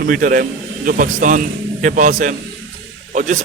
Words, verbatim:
metre है जो पाकिस्तान के पास है और जिस